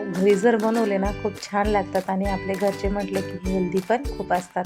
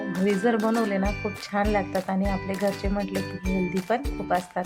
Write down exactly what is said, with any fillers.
घरी जर बनवले ना खूप छान लागतात आणि आपले घरचे म्हटले की हेल्दी पण खूप असतात.